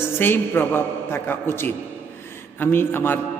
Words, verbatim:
Same প্রভাব থাকা উচিত। আমি আমার